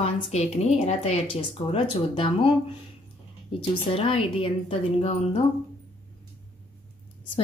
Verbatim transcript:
Corns cake ని ఎలా తయారు చేసుకోవాలో చూద్దాము. ఇది చూసారా, ఇది ఎంత దినుగా ఉందో.